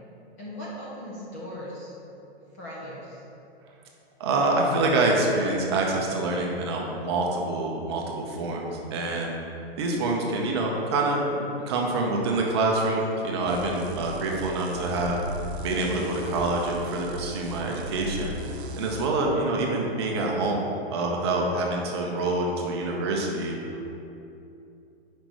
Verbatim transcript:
And what opens doors for others? Uh, I feel like I experience access to learning in a multiple multiple forms, and these forms can, you know, kind of come from within the classroom. You know, I've been uh, grateful enough to have been able to go to college and further pursue my education, and as well as, you know, even being at home uh, without having to enroll into a university